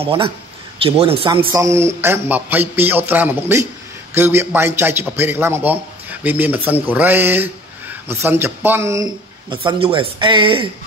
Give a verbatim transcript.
บอนะchỉ môi thằng Samsung em mà pay pi Ultra mà bốc ní cứ việc bay chạy chỉประเภทเล็กๆมาบ้องvì miền mặt sân Korea mặt sân Japan mặt sân u ét a